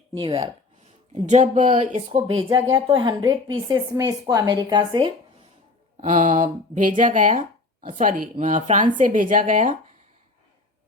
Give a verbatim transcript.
New York. जब इसको भेजा गया तो हंड्रेड पीसेस में इसको अमेरिका से भेजा गया, सॉरी फ्रांस से भेजा गया।